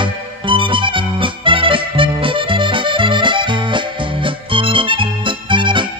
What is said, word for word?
(no speech)